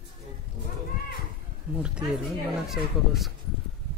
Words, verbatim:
मूर्तिहरू बनाएको छ उखुको